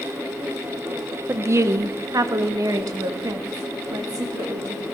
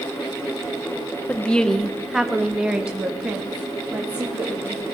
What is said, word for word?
But Beauty, happily married to her prince, went secretly